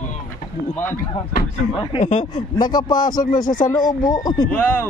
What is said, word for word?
Nakapasok na siya sa loob. Wow!